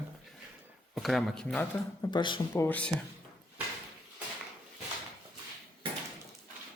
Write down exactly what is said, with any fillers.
окрема кімната на першому поверсі.